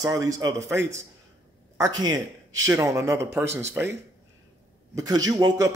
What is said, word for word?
all these other faiths, I can't shit on another person's faith because you woke up